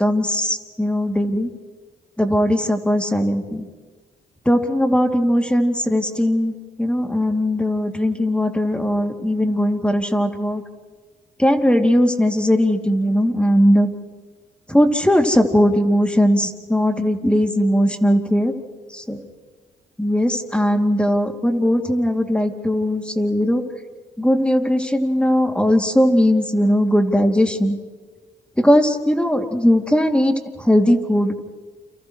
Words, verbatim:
comes, you know, daily, the body suffers silently. Talking about emotions, resting, you know, and uh, drinking water or even going for a short walk can reduce necessary eating, you know, and uh, food should support emotions, not replace emotional care. So, yes, and uh, one more thing I would like to say, you know, good nutrition uh, also means, you know, good digestion. Because, you know, you can eat healthy food